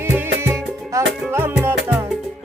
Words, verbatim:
aklanmadan